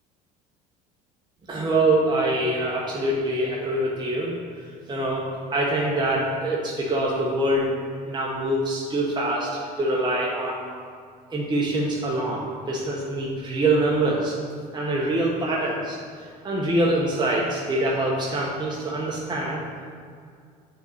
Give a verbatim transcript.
Well, I uh, absolutely agree with you. You know, I think that it's because the world now moves too fast to rely on intuitions alone. Business need real numbers and real patterns and real insights. Data helps companies to understand